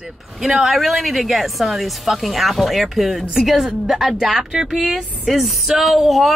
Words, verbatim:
You know, I really need to get some of these fucking Apple AirPods because the adapter piece is so hard.